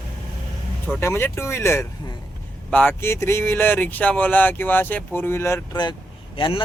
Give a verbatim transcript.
छोट्या म्हणजे two wheeler. बाकी थ्री व्हीलर, रिक्षा बोला किंवा असे फोर व्हीलर, ट्रक यांना